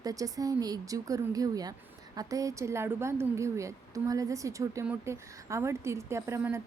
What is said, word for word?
त्याच्या सहाय्याने एकजीव करून घेऊया. आता याचे लाडू बांधून घेऊया. तुम्हाला जसे छोटे मोठे आवडतील त्या प्रमाणात